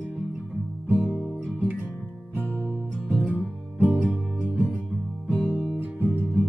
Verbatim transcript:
(no speech)